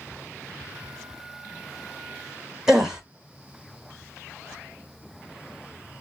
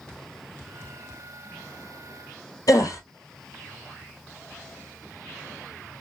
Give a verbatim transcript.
Ugh.